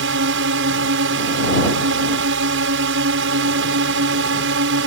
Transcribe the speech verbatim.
(no speech)